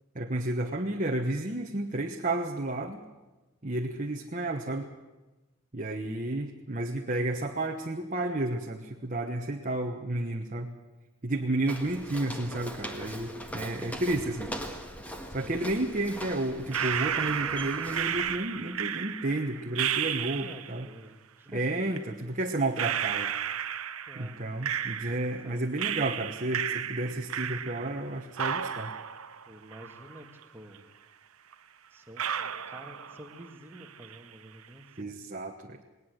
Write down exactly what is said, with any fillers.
Era conhecido da família, era vizinho, assim, três casas do lado. E ele que fez isso com ela, sabe? E aí, mas o que pega é essa parte, assim, do pai mesmo, essa dificuldade em aceitar o, o menino, sabe? E tipo, o menino bonitinho, assim, sabe, cara? Aí é, é triste, assim. Só que ele nem entende, né? O, tipo, o vô tá rejeitando ele, mas ele nem, nem, nem entende, porque parece que ele é novo e tal. É, então, tipo, quer ser maltratado. Então, mas é, mas é bem legal, cara. Se se você puder assistir qualquer hora, eu acho que você vai gostar. Imagina, tipo, seu cara, seu vizinho fazendo uma coisa dessa. Exato, velho.